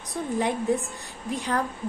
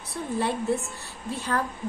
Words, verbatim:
So like this we have